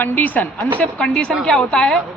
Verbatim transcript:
Condition, unsafe condition क्या होता है?